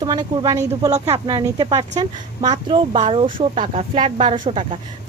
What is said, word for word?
বর্তমানে কুরবানি ঈদ উপলক্ষে আপনারা নিতে পারছেন মাত্র বারোশো টাকা, ফ্ল্যাট বারোশো টাকা।